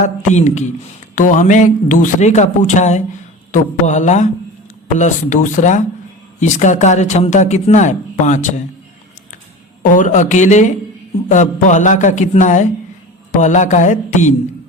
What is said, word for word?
तीन की। तो हमें दूसरे का पूछा है, तो पहला प्लस दूसरा, इसका कार्य क्षमता कितना है, पाँच है। और अकेले पहला का कितना है, पहला का है तीन,